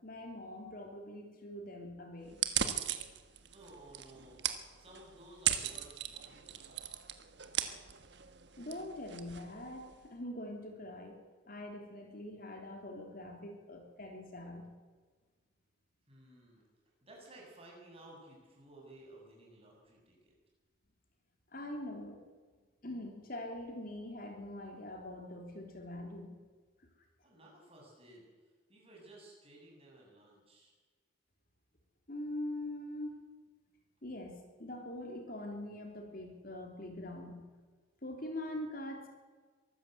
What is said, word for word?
My mom probably threw them away. Oh no, some of those are worth buying a lot. Don't tell me that. I'm going to cry. I definitely had a holographic uh, carousel. Hmm, that's like finding out you threw away a winning lottery ticket. I know. Child me had no idea about the future value. Uh, None of us did. We were just trading them at lunch. Mm, yes, the whole economy of the pay, uh, playground. Pokemon cards